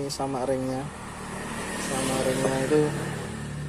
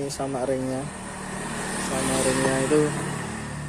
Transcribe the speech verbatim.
Sama ringnya, sama ringnya itu